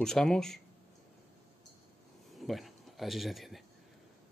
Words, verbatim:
Pulsamos. Bueno, así se enciende.